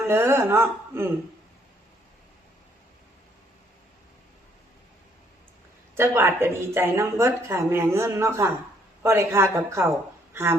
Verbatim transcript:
เด้อเนาะอืมจักบาทก็ดีใจน้ำเบิดค่ะแม่เงินเนาะค่ะก็เลยค่ากับเขาหาม